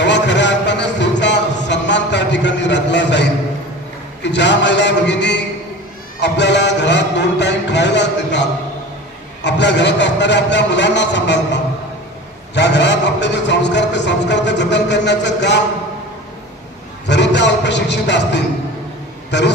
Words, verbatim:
तेव्हा खऱ्या अर्थाने स्त्रीचा सन्मान त्या ठिकाणी राखला जाईल की ज्या महिला भगिनी आपल्याला घरात दोन टाइम खायला देतात, आपल्या घरात असणाऱ्या आपल्या मुलांना सांभाळतात, ज्या घरात आपले जे संस्कार ते संस्कार ते जतन करण्याचं काम जरी त्या अल्पशिक्षित असतील